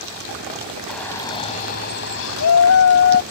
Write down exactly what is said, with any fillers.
(no speech)